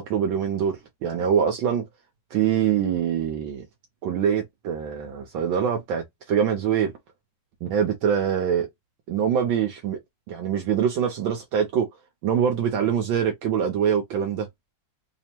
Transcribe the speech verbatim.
مطلوب اليومين دول. يعني هو اصلا في كليه آه، صيدله بتاعت في جامعه زويل، هي بت ان هم بيش يعني مش بيدرسوا نفس الدراسه بتاعتكم، ان هم برضو بيتعلموا ازاي يركبوا الادويه والكلام ده.